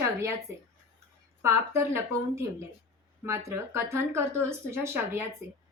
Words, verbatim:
शौर्याचे पाप तर लपवून ठेवले, मात्र कथन करतोस तुझ्या शौर्याचे.